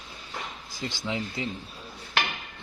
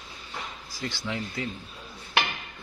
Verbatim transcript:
six nineteen.